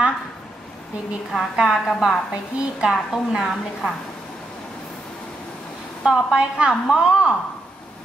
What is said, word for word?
เด็กๆค่ะกากบาทไปที่กาต้มน้ำเลยค่ะต่อไปค่ะหม้อ